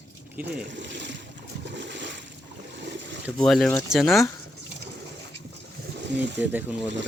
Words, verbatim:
কি রে, এটা বোয়ালের বাচ্চা না? এই যে দেখুন বন্ধুরা।